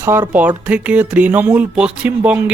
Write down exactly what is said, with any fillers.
তারপর থেকে তৃণমূল পশ্চিমবঙ্গে